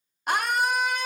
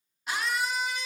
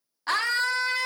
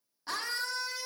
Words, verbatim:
(no speech)